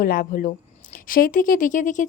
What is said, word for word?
লাভ হলো। সেই থেকে দিকে দিকে